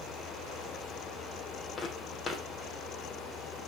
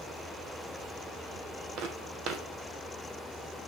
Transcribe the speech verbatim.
(no speech)